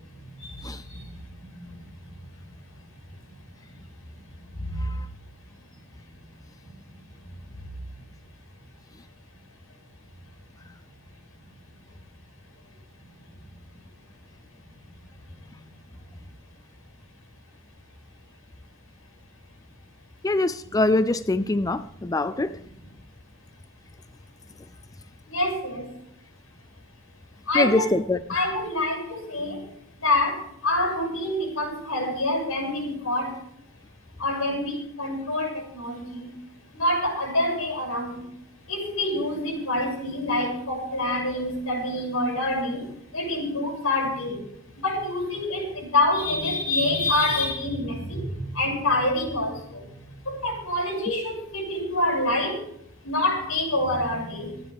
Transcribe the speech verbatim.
Yeah, just uh, you're just thinking uh, about it. Yeah, I just would take it. I would like to say that our routine becomes healthier when we record or when we control technology, not the other way around. If we use it wisely, like for planning, studying, or learning, it improves our day. But using it without limits makes our routine messy and tiring also. So technology should fit into our life, not take over our day.